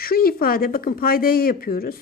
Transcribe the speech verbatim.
Şu ifade bakın paydayı yapıyoruz.